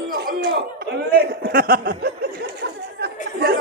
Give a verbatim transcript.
الله